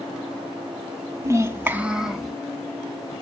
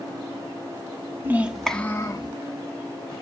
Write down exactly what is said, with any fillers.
Mecca